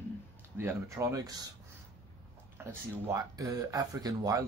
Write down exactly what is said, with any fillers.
the animatronics. Let's see, uh, African wild